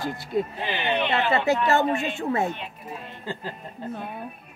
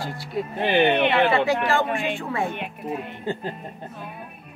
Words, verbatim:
Čičky. Tak teďka můžeš umejt. No.